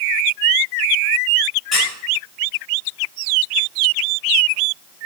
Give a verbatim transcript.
(no speech)